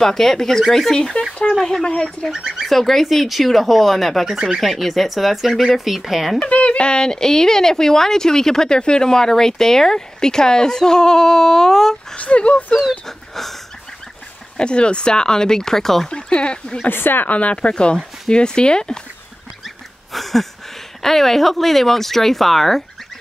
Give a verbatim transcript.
bucket because Gracie... This is the fifth time I hit my head today. So Gracie chewed a hole on that bucket, so we can't use it. So that's going to be their feed pan. Baby. And even if we wanted to, we could put their food and water right there because... Oh, she's like, oh, food. I just about sat on a big prickle. I sat on that prickle. You guys see it? Anyway, hopefully they won't stray far.